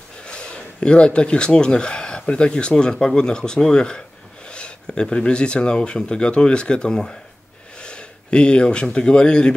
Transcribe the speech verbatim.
Играть таких сложных, при таких сложных погодных условиях, и приблизительно, в общем-то, готовились к этому. И, в общем-то, говорили ребята,